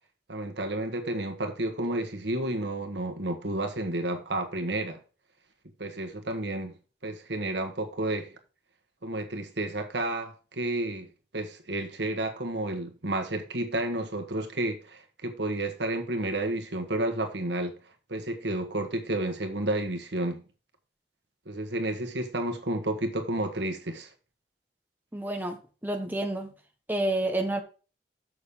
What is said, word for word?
Lamentablemente tenía un partido como decisivo y no, no, no pudo ascender a, a primera. Y pues eso también pues genera un poco de como de tristeza acá, que pues Elche era como el más cerquita de nosotros que, que podía estar en primera división, pero a la final pues se quedó corto y quedó en segunda división. Entonces en ese sí estamos como un poquito como tristes. Bueno, lo entiendo. Eh, es